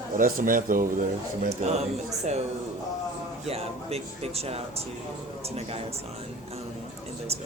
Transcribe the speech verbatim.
Oh, that's Samantha over there. Samantha. Um, so, yeah, big big shout out to, to Nagayo-san um, and those